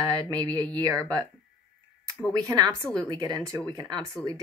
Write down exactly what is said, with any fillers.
maybe a year, but but we can absolutely get into it. We can absolutely